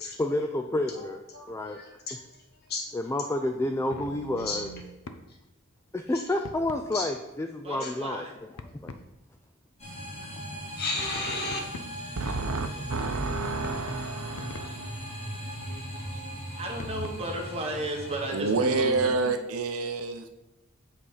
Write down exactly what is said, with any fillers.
political prisoner, right? The motherfucker didn't know who he was. I was like, this is why we lost. I don't know what butterfly is, but I just... Where is...